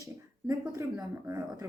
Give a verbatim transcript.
Не потрібно отримати